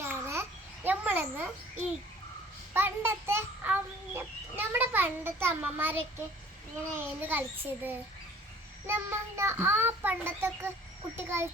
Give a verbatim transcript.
നമ്മളിന്ന് ഈ പണ്ടത്തെ നമ്മുടെ പണ്ടത്തെ അമ്മമാരൊക്കെ ഇങ്ങനെയാണ് കളിച്ചത്. നമ്മ ആ പണ്ടത്തൊക്കെ കുട്ടി കളി